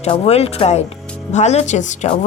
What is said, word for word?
Well tried, ভালো চেষ্টা।